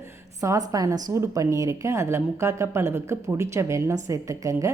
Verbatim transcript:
Sauce பேனை சூடு பண்ணியிருக்கேன். அதில் முக்கால் கப் அளவுக்கு பொடிச்ச வெல்லம் சேர்த்துக்கங்க.